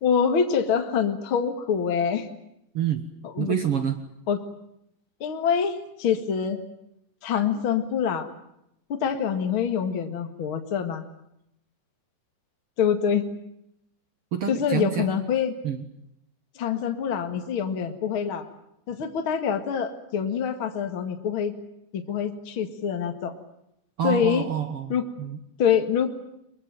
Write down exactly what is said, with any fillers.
我会觉得很痛苦诶。嗯，那为什么呢？我因为其实长生不老，不代表你会永远的活着嘛，对不对？不代表就是有可讲讲，能会嗯长生不老，你是永远不会老，可是不代表这有意外发生的时候你不会你不会去世的那种。哦哦所以如哦哦，嗯对如